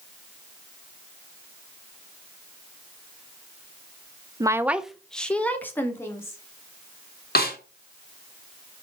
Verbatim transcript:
My wife, she likes them things.